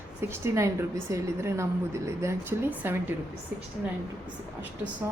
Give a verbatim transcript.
Sixty nine rupees ಹೇಳಿದರೆ ನಂಬುವುದಿಲ್ಲ, ಇದು actually seventy rupees. Sixty nine rupees ಅಷ್ಟು ಸಾಫ್ಟ್